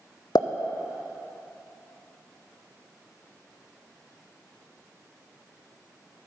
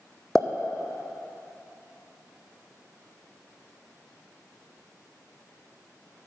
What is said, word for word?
(no speech)